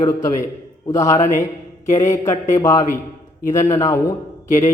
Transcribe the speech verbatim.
ಇರುತ್ತವೆ. ಉದಾಹರಣೆ ಕೆರೆ ಕಟ್ಟೆ ಬಾವಿ, ಇದನ್ನು ನಾವು ಕೆರೆ